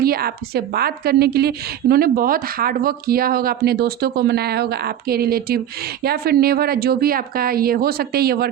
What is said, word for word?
लिए आपसे बात करने के लिए इन्होंने बहुत हार्ड वर्क किया होगा, अपने दोस्तों को मनाया होगा, आपके रिलेटिव या फिर नेबर जो भी आपका ये हो सकते हैं ये वर्क